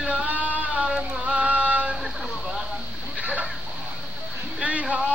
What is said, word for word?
Laman ko ba?